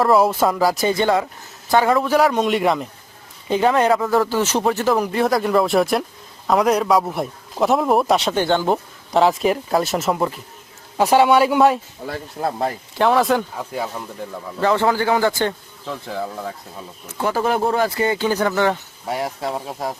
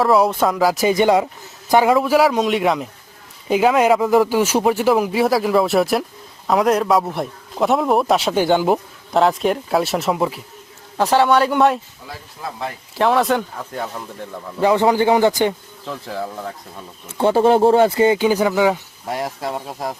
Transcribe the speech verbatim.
অবস্থান রাজশাহী জেলার চারঘাট উপজেলার মংলি গ্রামে। এই গ্রামের আপনাদের অত্যন্ত সুপরিচিত এবং বৃহৎ একজন ব্যবসায়ী হচ্ছেন আমাদের বাবু ভাই। কথা বলবো তার সাথে, জানবো তার আজকের কালেকশন সম্পর্কে। আসসালামু আলাইকুম ভাই। ওয়ালাইকুম আসসালাম ভাই, কেমন আছেন? আছি আলহামদুলিল্লাহ ভালো। ব্যবসা বাণিজ্য কেমন যাচ্ছে? চলছে, আল্লাহ রাখছে ভালো চলছে। কতগুলো গরু আজকে কিনেছেন আপনারা? ভাই আজকে আমার কাছে আছে